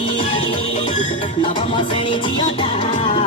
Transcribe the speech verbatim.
नवम श्रेणी जियोटा